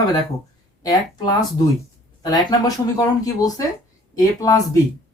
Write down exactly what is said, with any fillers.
হবে দেখো এক প্লাস দুই, তাহলে এক নম্বর সমীকরণ কি বলছে, এ প্লাস বি